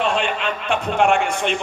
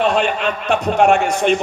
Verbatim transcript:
হয় আটটা ফোকার আগে সহিহ